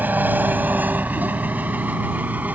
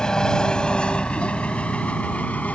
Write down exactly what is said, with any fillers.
(no speech)